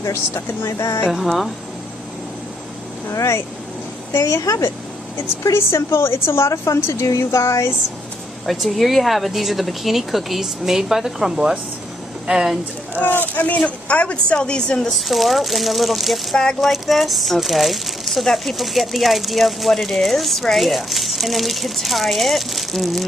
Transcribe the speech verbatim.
They're stuck in my bag. Uh-huh. All right. There you have it. It's pretty simple. It's a lot of fun to do, you guys. All right, so here you have it. These are the bikini cookies made by the Crumb Boss. And, uh, well, I mean, I would sell these in the store in a little gift bag like this. Okay. So that people get the idea of what it is, right? Yeah. And then we could tie it. Mm-hmm.